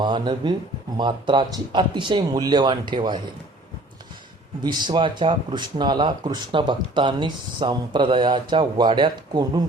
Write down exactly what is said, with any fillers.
मानवी मात्राची अतिशय मूल्यवान ठेव आहे. विश्वाच्या कृष्णाला कृष्ण भक्तांनी संप्रदायाच्या वाड्यात कोंडून